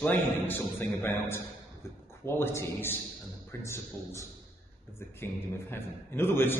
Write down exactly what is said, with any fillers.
explaining something about the qualities and the principles of the kingdom of heaven. In other words,